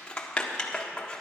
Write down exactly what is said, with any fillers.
(no speech)